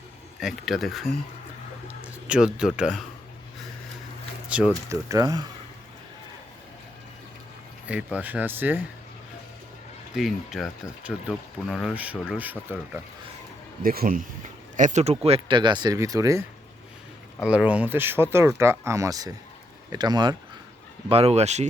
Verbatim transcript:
একটা দেখুন চোদ্দোটা চোদ্দোটা এই পাশে আছে তিনটা, চোদ্দো পনেরো ষোলো সতেরোটা। দেখুন এতটুকু একটা গাছের ভিতরে আল্লাহর রহমতে সতেরোটা আম আছে। এটা আমার বারো গাছি